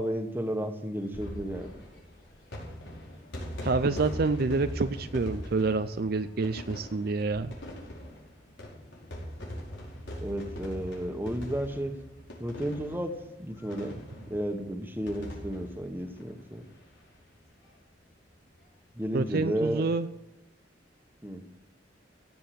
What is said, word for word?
İntoleransı gelişiyor yani. Kahve zaten bilerek çok içmiyorum toleransım gel gelişmesin diye ya. Evet, e, o yüzden şey protein tozu at gitmeden. Eğer bir şey yemek istemiyorsan, yesin yoksa. Gelince protein de... tozu... Hı.